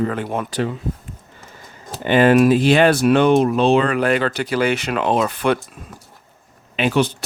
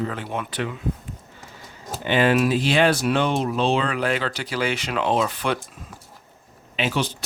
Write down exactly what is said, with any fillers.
really want to. And he has no lower leg articulation or foot ankles